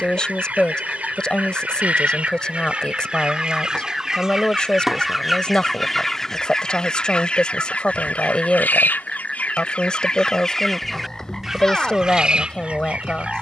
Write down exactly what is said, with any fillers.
after issue was pulled, but only succeeded in putting out the expiring light. And my Lord Shrewsbury's man knows nothing of her, except that I had strange business at Fotheringay a year ago, after Mister Biddle's window, but they were still there when I came away at last.